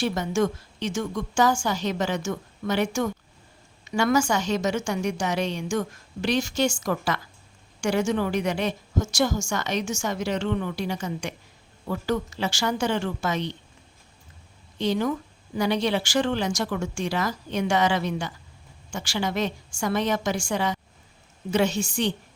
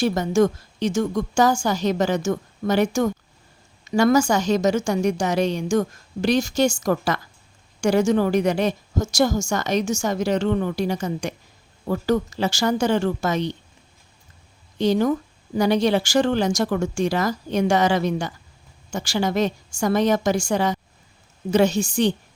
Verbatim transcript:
ಬಂದು, ಇದು ಗುಪ್ತಾ ಸಾಹೇಬರದು, ಮರೆತು ನಮ್ಮ ಸಾಹೇಬರು ತಂದಿದ್ದಾರೆ ಎಂದು ಬ್ರೀಫ್ ಕೇಸ್ ಕೊಟ್ಟ. ತೆರೆದು ನೋಡಿದರೆ ಹೊಚ್ಚ ಹೊಸ ಐದು ಸಾವಿರ ರೂ ನೋಟಿನ ಕಂತೆ. ಒಟ್ಟು ಲಕ್ಷಾಂತರ ರೂಪಾಯಿ. ಏನು, ನನಗೆ ಲಕ್ಷ ರೂ ಲಂಚ ಕೊಡುತ್ತೀರಾ ಎಂದ ಅರವಿಂದ. ತಕ್ಷಣವೇ ಸಮಯ ಪರಿಸರ ಗ್ರಹಿಸಿ